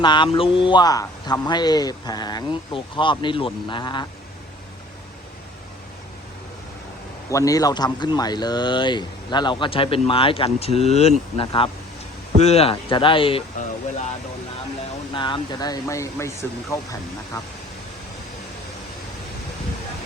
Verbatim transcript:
น้ำรั่วทำให้แผงตัวครอบนี่หล่นนะฮะวันนี้เราทำขึ้นใหม่เลยแล้วเราก็ใช้เป็นไม้กันชื้นนะครับเพื่อจะได้ เอ่อ เวลาโดนน้ำแล้วน้ำจะได้ไม่ไม่ซึมเข้าแผ่นนะครับ